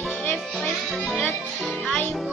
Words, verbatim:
If I forget, I will